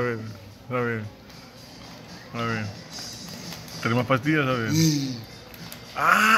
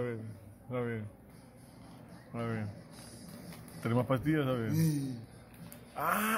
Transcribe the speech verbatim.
A ver, a ver, a ver. ¿Tenés más pastillas? A ver. Ah.